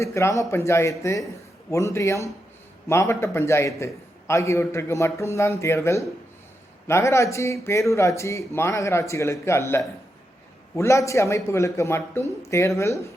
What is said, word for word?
கிராம பஞ்சாயத்து, ஒன்றியம், மாவட்ட பஞ்சாயத்து ஆகியவற்றுக்கு மட்டும்தான் தேர்தல். நகராட்சி, பேரூராட்சி, மாநகராட்சிகளுக்கு அல்ல. உள்ளாட்சி அமைப்புகளுக்கு மட்டும் தேர்தல்